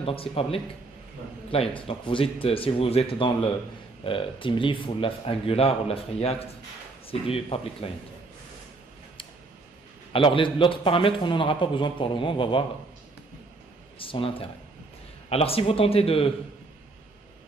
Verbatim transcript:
Donc c'est public client. Donc vous êtes, si vous êtes dans le euh, TeamLeaf ou la Angular ou la React, c'est du public client. Alors l'autre paramètre, on n'en aura pas besoin pour le moment, on va voir son intérêt. Alors si vous tentez de